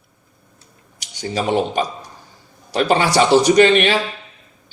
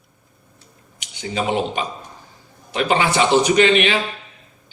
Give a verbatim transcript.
sehingga melompat. Tapi pernah jatuh juga ini ya.